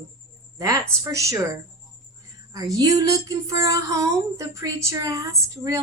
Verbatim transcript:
that's for sure. Are you looking for a home? The preacher asked, real